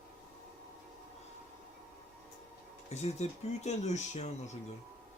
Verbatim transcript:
Et c'était putain de chien, non je rigole.